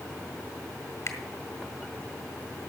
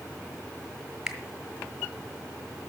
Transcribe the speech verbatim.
(no speech)